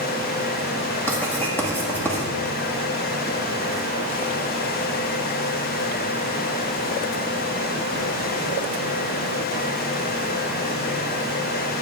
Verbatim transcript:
(no speech)